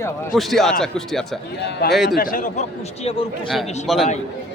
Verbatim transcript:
কুষ্টিয়া, আচ্ছা কুষ্টিয়া, আচ্ছা এই দুইটা বলেন।